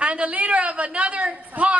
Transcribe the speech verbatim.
and the leader of another party.